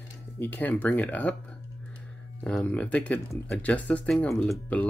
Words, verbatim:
You can't bring it up. Um, if they could adjust this thing, I would look below.